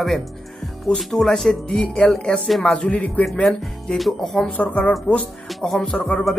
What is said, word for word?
পোস্টটো ওলাইছে ডি এল এছ এ মাজুলী ৰিক্ৰুইটমেন্ট যেটো অসম চৰকাৰৰ পোষ্ট অসম চৰকাৰৰ বাবে